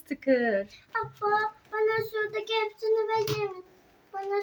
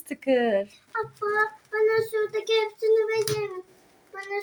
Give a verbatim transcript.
Sticker. Abla bana şuradaki hepsini verin. Bana